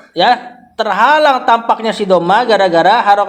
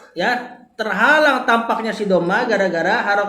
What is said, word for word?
Ya, terhalang tampaknya si domba gara-gara Haro